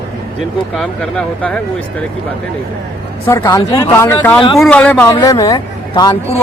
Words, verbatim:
जिनको काम करना होता है वो इस तरह की बातें नहीं करते। सर कानपुर कानपुर वाले मामले में कानपुर